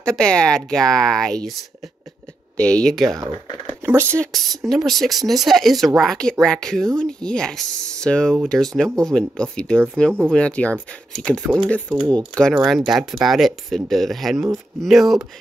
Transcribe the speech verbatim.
the bad guys. There you go. Number six. Number six. And that is Rocket Raccoon. Yes. So there's no movement. Let's see. There's no movement at the arms. So you can swing this little gun around. That's about it. And does the head move? Nope.